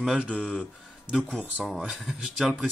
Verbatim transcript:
image de, de course, hein. Je tiens à le préciser.